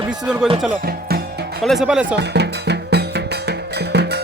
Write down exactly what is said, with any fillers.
বিসর্জন করে চলো, পালে এসো পালে এসো।